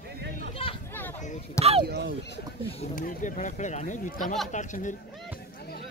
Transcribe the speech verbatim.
नीचे फड़क फड़क आने जितना मत तार चंदेरी